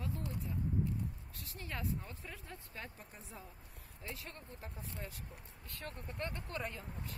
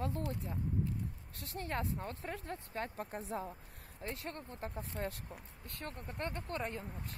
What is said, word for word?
Володя, что ж не ясно? Вот Фреш двадцать пять показала. Еще какую-то кафешку. Еще какой-то. Это такой район вообще.